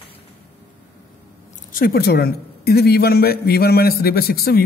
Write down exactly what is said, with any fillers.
so ఇప్పుడు చూడండి, ఇది V one by V one minus three by six